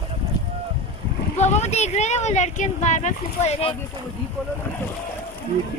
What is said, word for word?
पापा देख रहे थे वो लड़के बार बार फ्लिप हो रहे थे।